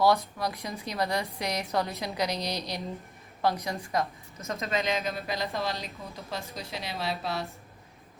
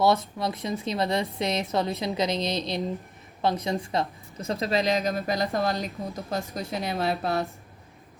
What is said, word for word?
Cost functions की मदद से सॉल्यूशन करेंगे इन फंक्शंस का। तो सबसे पहले अगर मैं पहला सवाल लिखूं तो फर्स्ट क्वेश्चन है हमारे पास